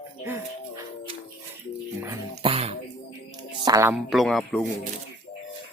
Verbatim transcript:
Mantap. Salam plung-aplung.